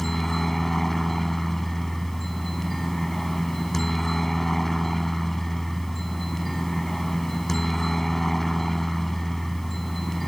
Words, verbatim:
(no speech)